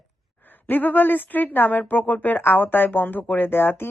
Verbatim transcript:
liveable street নামের প্রকল্পের আওতায় বন্ধ করে দেয়া তিন